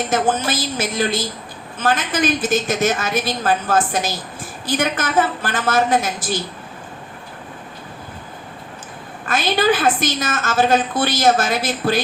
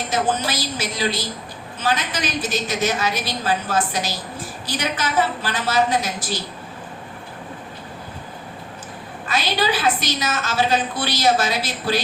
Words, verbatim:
இந்த உண்மையின் மெல்லொலி மனங்களில் விதைத்தது அறிவின் மண் வாசனை. இதற்காக மனமார்ந்த நன்றி. ஐனுல் ஹசீனா அவர்கள் கூறிய வரவேற்புரை